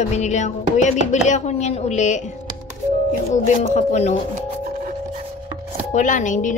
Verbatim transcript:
Binili ako. Kuya, bibili ako niyan uli. Yung ube makapuno. Wala na, hindi na.